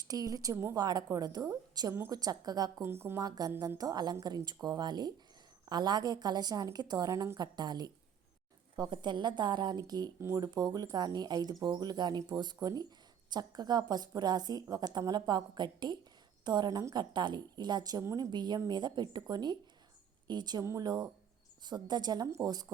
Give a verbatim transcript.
Steel చెంబు వాడకూడదు. చెంబుకు చక్కగా కుంకుమ గంధంతో అలంకరించుకోవాలి. అలాగే కలశానికి తోరణం కట్టాలి. ఒక తెల్ల దారానికి మూడు పోగులు కానీ ఐదు పోగులు కానీ పోసుకొని చక్కగా పసుపు రాసి ఒక తమలపాకు కట్టి తోరణం కట్టాలి. ఇలా చెంబుని బియ్యం మీద పెట్టుకొని ఈ చెంబులో శుద్ధ జలం పోసుకో